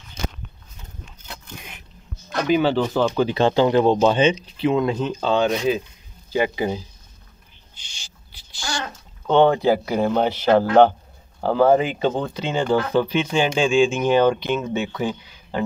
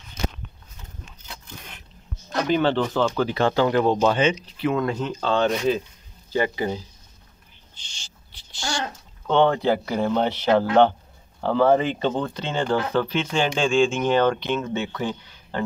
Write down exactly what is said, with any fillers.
अभी मैं दोस्तों आपको दिखाता हूँ कि वो बाहर क्यों नहीं आ रहे। चेक करें, ओ चेक करें, माशाल्लाह हमारी कबूतरी ने दोस्तों फिर से अंडे दे दिए हैं। और किंग देखें